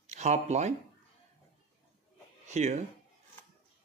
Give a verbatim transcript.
apply here